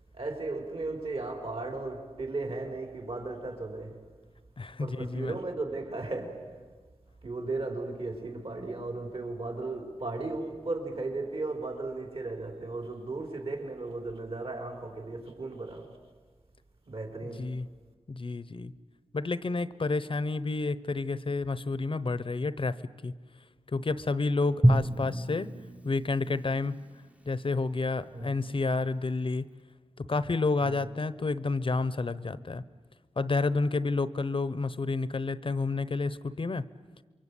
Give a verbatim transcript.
ऐसे उतने ऊंचे यहाँ पहाड़ और टीले हैं नहीं कि बादल टच हो जाए। जी जी में तो देखा है कि वो देहरादून की हसीन पहाड़ियाँ और उन पे वो बादल, पहाड़ी ऊपर दिखाई देती है और बादल नीचे रह जाते हैं, और जो दूर से देखने में वो जो नज़ारा है आंखों के लिए सुकून भरा, बेहतरीन। जी जी जी बट लेकिन एक परेशानी भी एक तरीके से मसूरी में बढ़ रही है ट्रैफिक की, क्योंकि अब सभी लोग आसपास से वीकेंड के टाइम जैसे हो गया एनसीआर दिल्ली, तो काफ़ी लोग आ जाते हैं, तो एकदम जाम सा लग जाता है। और देहरादून के भी लोकल लोग मसूरी निकल लेते हैं घूमने के लिए स्कूटी में,